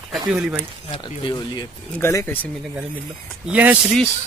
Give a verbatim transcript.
Happy Holi भाई। Happy Holi. गले कैसे मिले? गले मिल लो। ये है श्रीश।